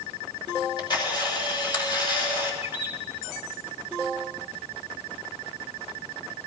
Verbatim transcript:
(no speech)